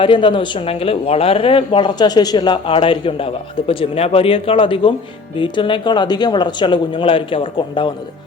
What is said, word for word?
കാര്യം എന്താണെന്ന് വെച്ചിട്ടുണ്ടെങ്കിൽ വളരെ വളർച്ചാശേഷിയുള്ള ആടായിരിക്കും ഉണ്ടാവുക. അതിപ്പോൾ ജമുനാപാരിയേക്കാൾ അധികവും ബീറ്റലിനേക്കാൾ അധികം വളർച്ചയുള്ള കുഞ്ഞുങ്ങളായിരിക്കും അവർക്ക് ഉണ്ടാവുന്നത്.